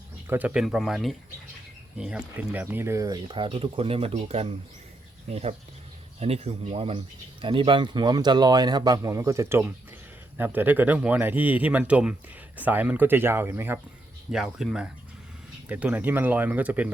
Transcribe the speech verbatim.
ก็จะเป็นประมาณนี้นี่ครับเป็นแบบนี้เลยพาทุกๆคนได้มาดูกันนี่ครับอันนี้คือหัวมันอันนี้บางหัวมันจะลอยนะครับบางหัวมันก็จะจมนะครับแต่ถ้าเกิดหัวไหนที่ที่มันจมสายมันก็จะยาวเห็นไหมครับยาวขึ้นมาแต่ตัวไหนที่มันลอยมันก็จะเป็น